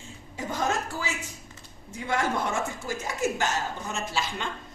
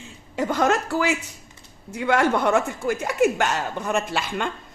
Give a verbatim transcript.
بهارات كويتي، دي بقى البهارات الكويتي، اكيد بقى بهارات لحمه